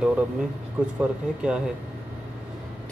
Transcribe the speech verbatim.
और अब में कुछ फ़र्क है क्या है।